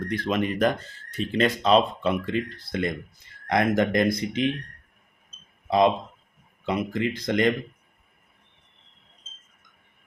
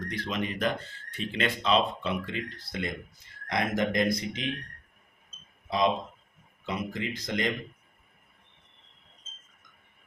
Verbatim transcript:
This one is the thickness of concrete slab, and the density of concrete slab